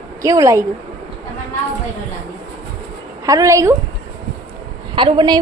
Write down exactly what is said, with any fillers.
કેવું લાગ્યું? સારું લાગ્યું? સારું બનાવ્યું?